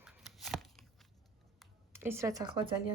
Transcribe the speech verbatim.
ის რაც ახლა ძალიან